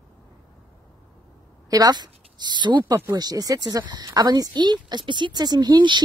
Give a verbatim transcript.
Heb auf. Super, Bursche. Ihr seht es also. Aber wenn ich als Besitzer es ihm hinschiebe,